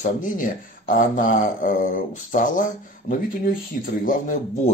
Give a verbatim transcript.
сомнения, она э, устала, но вид у нее хитрый, главное, бодрый.